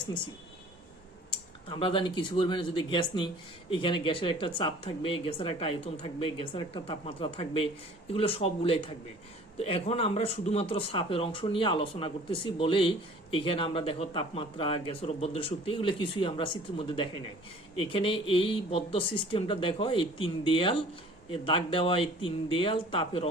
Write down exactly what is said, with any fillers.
নিছি আমরা জানি কিছু পরিমাণে যদি গ্যাস নিই এখানে গ্যাসের একটা চাপ থাকবে, গ্যাসের একটা আয়তন থাকবে, গ্যাসের একটা তাপমাত্রা থাকবে, এগুলো সবগুলাই থাকবে। তো এখন আমরা শুধুমাত্র চাপের অংশ নিয়ে আলোচনা করতেছি বলেই এখানে আমরা দেখো তাপমাত্রা, গ্যাসের অভ্যন্তরীণ শক্তি এগুলো কিছুই আমরা চিত্রের মধ্যে দেখাই নাই। এখানে এই বদ্ধ সিস্টেমটা দেখো, এই তিন দেয়াল দাগ দেওয়া, এই তিন দেয়াল তাপের